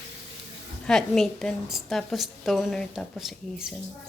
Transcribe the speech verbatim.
hot mittens, tapos toner, tapos essence.